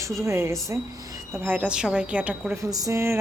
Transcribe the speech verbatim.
শুরু হয়ে গেছে। তো ভাইরাস সবাইকে অ্যাটাক করে ফেলছে।